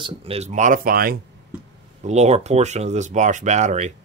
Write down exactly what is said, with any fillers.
is modifying the lower portion of this Bosch battery